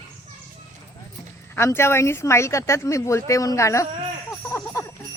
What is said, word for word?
आमच्या वहिनी स्माइल करतात मी बोलते म्हणून गाणं.